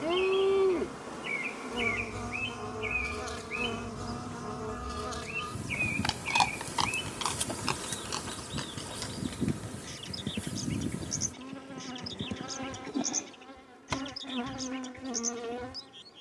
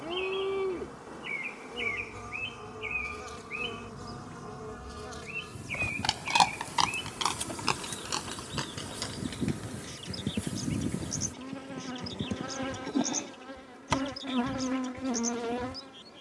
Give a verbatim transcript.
(no speech)